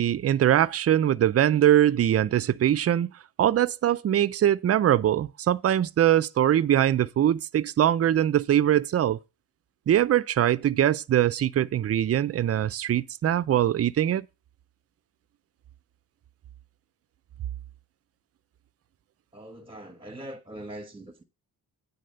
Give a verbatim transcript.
the interaction with the vendor, the anticipation, all that stuff makes it memorable. Sometimes the story behind the food sticks longer than the flavor itself. Do you ever try to guess the secret ingredient in a street snack while eating it? all the time. I love analyzing the food.